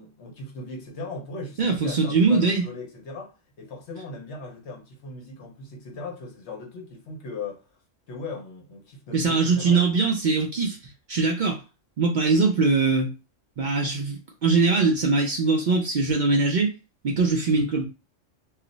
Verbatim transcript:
on kiffe nos vies, et cetera. On pourrait juste. C'est en fonction du mood, oui. Et cetera. Et forcément, on aime bien rajouter un petit fond de musique en plus, et cetera. Tu vois, c'est ce genre de trucs qui font que, que ouais, on, on kiffe. Mais ça rajoute une ambiance et on kiffe. Je suis d'accord. Moi, par exemple, euh, bah, je, en général, ça m'arrive souvent, souvent parce que je viens d'emménager, mais quand je vais fumer une clope,